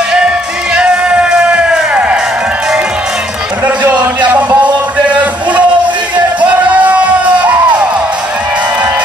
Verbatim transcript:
Penerjun yang membawa bendera sepuluh